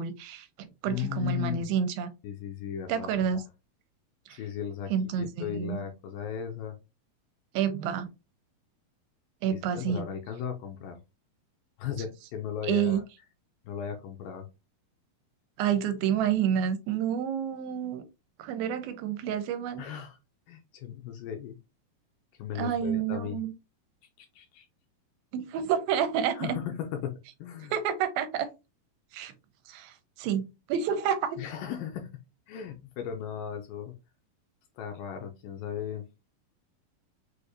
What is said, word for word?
porque como el man Mm, es hincha, sí, sí, sí, ¿te verdad. acuerdas? Sí, sí, el saquito y Entonces, la cosa esa. epa, Y ese epa, pues se lo sí. habrá alcanzado a comprar. O sea, que no lo había, Ey, no lo había comprado. ay, tú te imaginas, no, ¿cuándo era que cumplía ese man? Yo no sé, que me lo Ay, cuente a mí. no. Sí. Pero no, eso está raro, quién sabe.